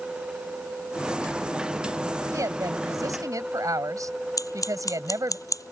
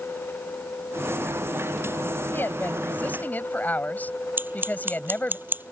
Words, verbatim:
He had been resisting it for hours because he had never